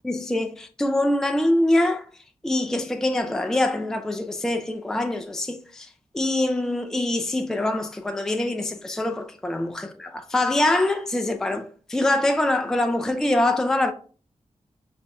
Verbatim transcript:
Sí, sí. Tuvo una niña y que es pequeña todavía, tendrá pues yo qué sé, cinco años o así. Y, mm, y sí, pero vamos, que cuando viene, viene siempre solo porque con la mujer nada. Fabián se separó. Fíjate con la, con la mujer que llevaba toda la